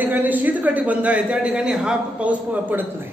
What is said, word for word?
ठिकाणी शीतकटिबंध आहे त्या ठिकाणी हा पाऊस पडत नाही.